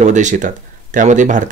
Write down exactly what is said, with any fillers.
मध्ये येतात, त्यामध्ये भारत